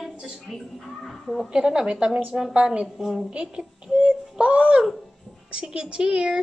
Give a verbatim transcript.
Okay na na, vitamins ng panit. Kit, kit, kit, pang! Sige, cheers!